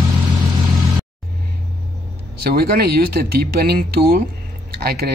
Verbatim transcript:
So we're going to use the deepening tool. I create